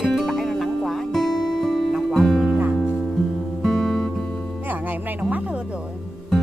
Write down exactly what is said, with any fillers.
cái bãi nó nắng quá nhỉ, nắng quá không đi làm. Thế cả ngày hôm nay nó mát hơn rồi.